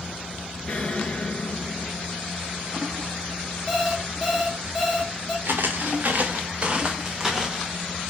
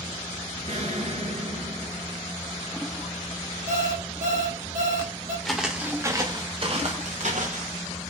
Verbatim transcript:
(no speech)